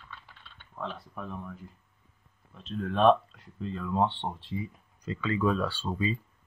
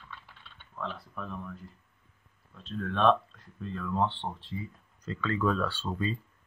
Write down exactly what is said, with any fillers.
Voilà, c'est pas à manger. À partir de là, je peux également sortir, faire clic gauche de la souris